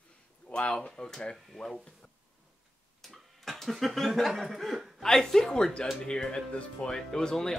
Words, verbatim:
Wow, okay, well. I think we're done here at this point. It was only